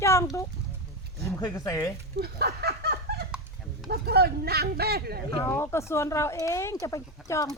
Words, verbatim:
จ้องตุ๊กยิ้มเคยกระเสมาเกินนางแม่เลยอ๋อก็ส่วนเราเองจะไปจอง